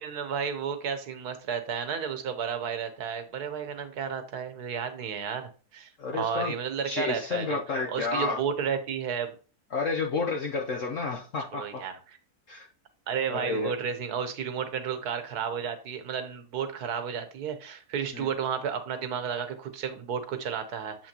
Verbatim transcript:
लेकिन भाई वो क्या सीन मस्त रहता है ना, जब उसका बड़ा भाई रहता है, बड़े भाई का नाम क्या रहता है मुझे याद नहीं है यार। अरे उसका और ये मतलब लड़का रहता जेसन है, रहता है और क्या। उसकी जो बोट रहती है। अरे जो बोट रेसिंग करते हैं सब ना। छोड़ो यार। अरे भाई अरे वो बोट रेसिंग, और उसकी रिमोट कंट्रोल कार खराब हो जाती है, मतलब बोट खराब हो जाती है। फिर हम्म, स्टुअर्ट वहां पे अपना दिमाग लगा के खुद से बोट को चलाता है।